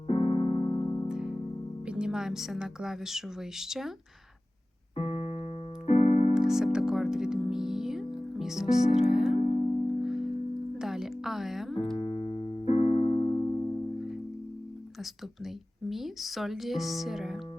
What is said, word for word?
Піднімаємося на клавішу вище. Септакорд від мі, мі, соль, сі, ре. Далі АМ. Наступний мі, соль, дієс, сі, ре.